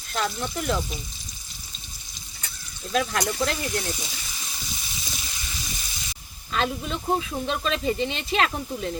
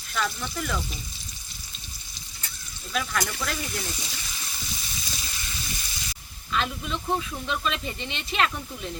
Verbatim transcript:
স্বাদ মতো লবণ। এবার ভালো করে ভেজে নেব। আলুগুলো খুব সুন্দর করে ভেজে নিয়েছি, এখন তুলে নেব।